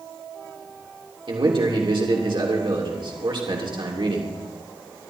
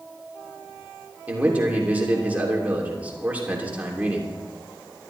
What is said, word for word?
In winter, he visited his other villages, or spent his time reading.